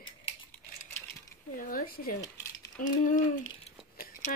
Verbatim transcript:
Yo, siya. Mm.